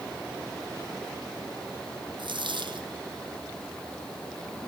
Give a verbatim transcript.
(no speech)